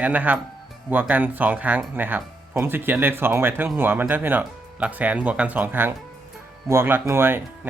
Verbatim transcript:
นนะครับบวกกันสองครั้งนะครับผมจะเขียนเลขสองไว้ทั้งหัวมันได้พี่น้องหลักแสนบวกกันสองครั้งบวกหลักหน่วย